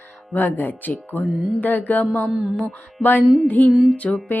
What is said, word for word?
వగచి కుందగమమ్ము బంధించు